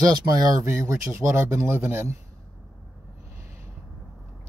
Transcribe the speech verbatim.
possess my R V, which is what I've been living in.